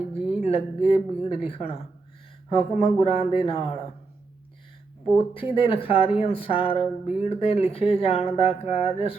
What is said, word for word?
ਜੀ ਲੱਗੇ ਬੀੜ ਲਿਖਣ ਹੁਕਮ ਗੁਰਾਂ ਦੇ ਨਾਲ। ਪੋਥੀ ਦੇ ਲਿਖਾਰੀ ਅਨੁਸਾਰ ਬੀੜ ਦੇ ਲਿਖੇ ਜਾਣ ਦਾ ਕਾਰਜ